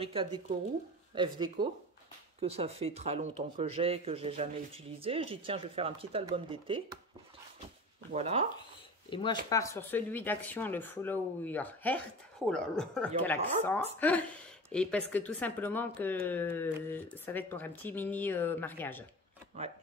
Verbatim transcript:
Erika Décorou, F Déco, que ça fait très longtemps que j'ai, que j'ai jamais utilisé. J'ai dit tiens, je vais faire un petit album d'été. Voilà. Et moi, je pars sur celui d'Action, le Follow Your Heart. Oh là là, quel accent! Et parce que tout simplement que ça va être pour un petit mini euh, mariage. Ouais.